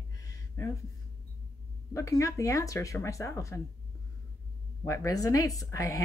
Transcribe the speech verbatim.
you know, looking up the answers for myself and what resonates. I